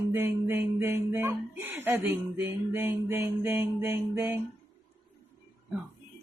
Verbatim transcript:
Ding, ding, ding, ding. A ding, ding, ding, ding, ding, ding, ding. Oh.